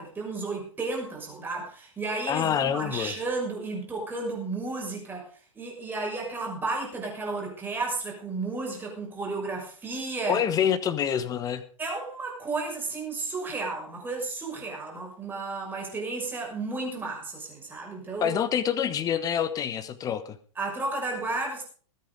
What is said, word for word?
ter uns oitenta soldados, e aí eles vão marchando e tocando música, e, e aí aquela baita daquela orquestra com música, com coreografia. É um evento mesmo, né? É uma coisa, assim, surreal, uma coisa surreal, uma, uma, uma experiência muito massa, assim, sabe? Então, Mas não tem todo dia, né? Ou tem essa troca? a troca da guarda